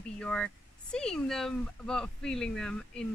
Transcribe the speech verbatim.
happy you're seeing them but feeling them in